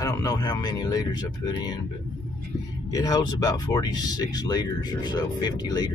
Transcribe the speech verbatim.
I don't know how many liters I put in, but it holds about forty-six liters or so, fifty liters.